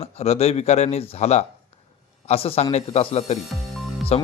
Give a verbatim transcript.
हृदयविकाराने झाला असं सांगण्यात येत असला तरी